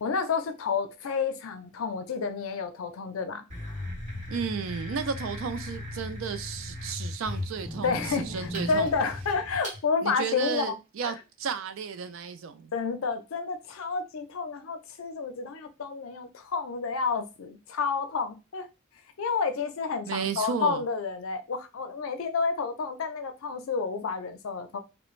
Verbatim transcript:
我那时候是头非常痛，我记得你也有头痛对吧？嗯，那个头痛是真的史史上最痛，此生最痛，真的无法形容，你觉得要炸裂的那一种，真的真的超级痛，然后吃什么止痛药都没有，痛的要死，超痛。因为我已经是很常头痛的人嘞，我我每天都会头痛，但那个痛是我无法忍受的痛。